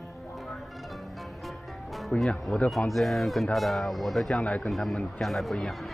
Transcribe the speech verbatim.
不一样，我的房子跟他的，我的将来跟他们将来不一样。